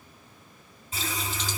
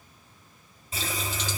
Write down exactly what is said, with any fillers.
(no speech)